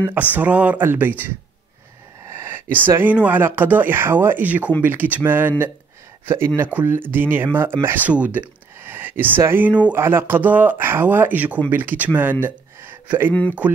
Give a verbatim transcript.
أسرار البيت. استعينوا على قضاء حوائجكم بالكتمان فإن كل ذي نعمة محسود. استعينوا على قضاء حوائجكم بالكتمان فإن كل